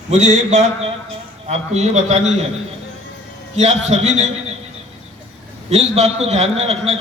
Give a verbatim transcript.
मुझे एक बात आपको ये बतानी है कि आप सभी ने इस बात को ध्यान में रखना